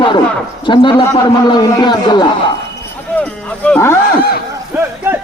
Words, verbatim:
చందర్లపాడు మండలం ఎన్టీఆర్ జిల్లా